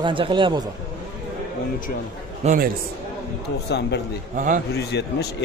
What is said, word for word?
Qancha qilyapti o'zi? o'n uch o'n. Nomeringiz? to'qson birlik bir yuz yetmish